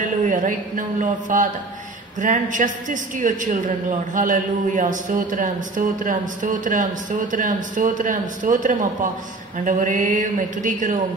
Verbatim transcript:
Hallelujah. Right now, Lord Father, grant justice to your children, Lord. Hallelujah. Stotram, stotram, stotram, stotram, stotram, stotram, appa. And our aim, tudikarom.